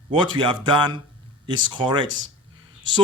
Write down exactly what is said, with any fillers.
what we have done is correct. So